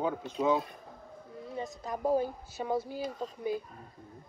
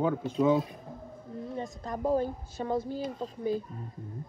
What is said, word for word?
Bora, pessoal. Hum, essa tá boa, hein? Chamar os meninos pra comer. Uhum.